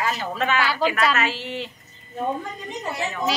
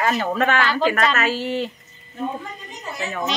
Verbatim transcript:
ăn nhổm nó ra, nó ra tay nhổm